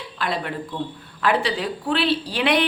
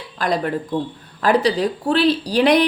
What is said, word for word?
அளபெடுக்கும். அடுத்தது குறில் இணையை